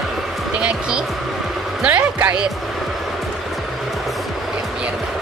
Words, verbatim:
Ten aquí. No le dejes caer. Qué mierda.